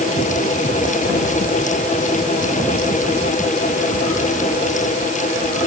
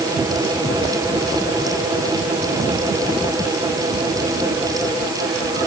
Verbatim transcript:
(no speech)